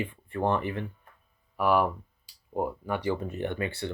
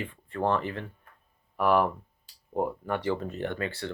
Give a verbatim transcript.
if you want even. Um, well, not the OpenGL mixer.